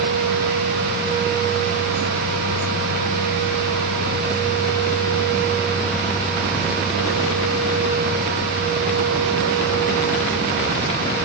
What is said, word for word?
(no speech)